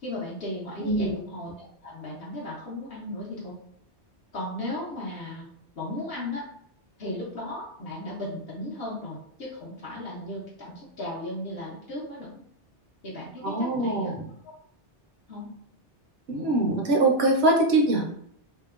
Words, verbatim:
Khi mà bạn trì hoãn như vậy Ừm. một hồi bạn bạn cảm thấy bạn không muốn ăn nữa thì thôi. Còn nếu mà vẫn muốn ăn á, thì lúc đó bạn đã bình tĩnh hơn rồi, chứ không phải là như cái cảm xúc trào dâng như là lúc trước đó nữa. Thì bạn thấy cái cách này á Ồ! hông? Ừm, mình thấy ô kê phết đó chứ nhỉ?